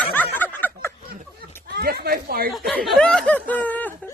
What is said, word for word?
Guess my part.